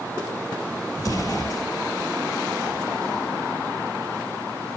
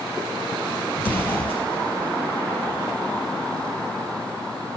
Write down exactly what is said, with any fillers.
(no speech)